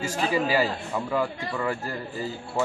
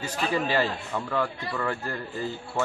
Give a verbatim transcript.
ডিস্ট্রিক্টের ন্যায় আমরা ত্রিপুরা রাজ্যের এই